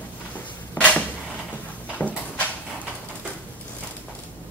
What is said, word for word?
(no speech)